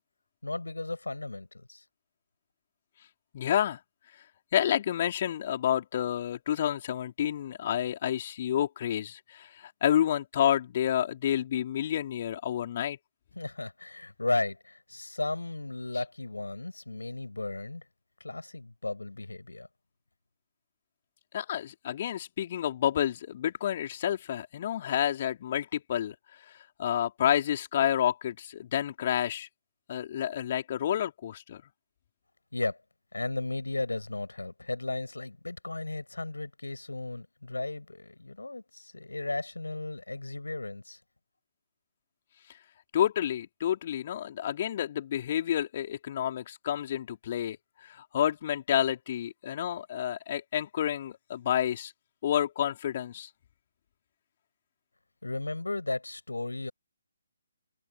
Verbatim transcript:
not because of fundamentals. Yeah, yeah. Like you mentioned about the two thousand seventeen I ICO craze, everyone thought they are they'll be millionaire overnight. Right. Some lucky ones, many burned. Classic bubble behavior. Ah, s- again, speaking of bubbles, Bitcoin itself, uh, you know, has had multiple uh, prices skyrockets, then crash, uh, li- like a roller coaster. Yep. And the media does not help. Headlines like Bitcoin hits one hundred k soon drive, uh, you know, it's irrational exuberance. Totally, totally. No, again, the, the behavioral e- economics comes into play. Herd mentality, you know, uh, a- anchoring uh, bias, overconfidence. Remember that story